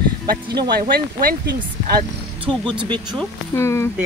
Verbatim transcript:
But you know why? When when things are too good to be true, mm. they